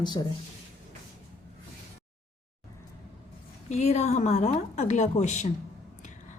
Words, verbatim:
Answer है। ये रहा हमारा अगला क्वेश्चन।